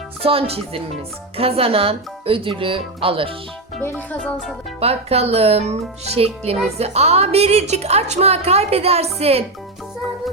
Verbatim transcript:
Son çizimimiz kazanan ödülü alır. Ben kazansam. Bakalım şeklimizi. Aa Biricik açma, kaybedersin.